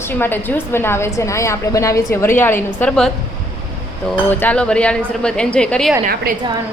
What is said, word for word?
શ્રી માટે જ્યુસ બનાવે છે અને અહીંયા આપણે બનાવીએ છીએ વરિયાળીનું શરબત. તો ચાલો વરિયાળીનું શરબત એન્જોય કરીએ અને આપણે જવાનું